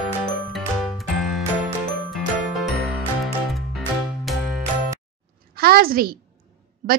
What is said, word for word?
हाज़री